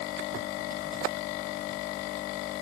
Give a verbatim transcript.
(no speech)